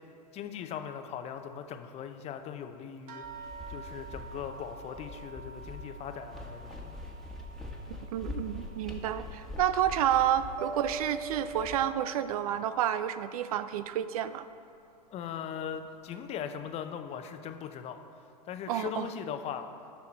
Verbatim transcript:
经济上面的考量怎么整合一下，更有利于就是整个广佛地区的这个经济发展。嗯嗯，明白。那通常如果是去佛山或顺德玩的话，有什么地方可以推荐吗？呃，景点什么的，那我是真不知道。但是吃东西的话，哦哦